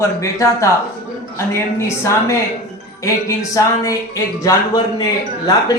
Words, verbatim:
પર બેઠા હતા અને એમની સામે એક ઇન્સાને એક જાનવરને લાકડી